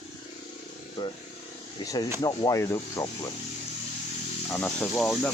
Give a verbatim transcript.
But he said it's not wired up properly. And I said, well, I've never